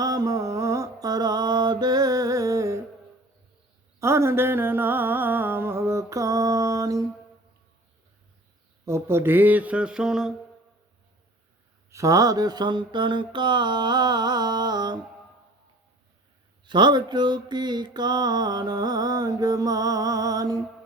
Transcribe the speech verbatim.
ਨਾਮ ਅਰਾਧੇ ਅਨ ਦਿਨ ਨਾਮ ਵਖਾਣੀ। ਉਪਦੇਸ਼ ਸੁਣ ਸਾਧ ਸੰਤਨ ਕਾ ਸਭ ਚੁਕੀ ਕਾਨ ਜਮਾਨੀ।